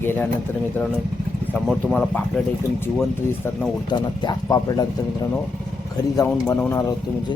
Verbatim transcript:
गेल्यानंतर मित्रांनो समोर तुम्हाला पापलेट एकदम जिवंत दिसतात ना उडताना, त्याच पापलेटांचं मित्रांनो घरी जाऊन बनवणार आहोत. म्हणजे